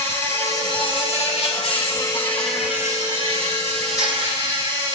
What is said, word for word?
(no speech)